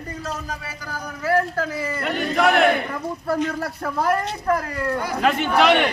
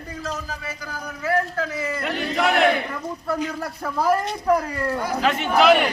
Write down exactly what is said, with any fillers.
పెండింగ్లో ఉన్న వేతనాలను వెంటనే ప్రభుత్వ నిర్లక్ష్య వైఖరి